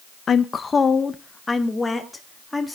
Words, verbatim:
I'm cold, I'm wet, I'm